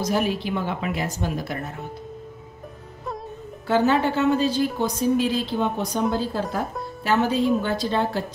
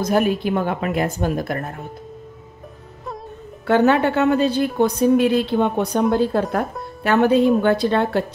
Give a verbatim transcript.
झाली की मग आपण गॅस बंद करणार आहोत. कर्नाटकामध्ये जी कोशिंबिरी किंवा कोसंबरी करतात त्यामध्ये ही मुगाची डाळ कच्ची